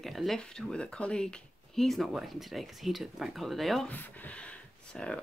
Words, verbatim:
Get a lift with a colleague. He's not working today because he took the bank holiday off. So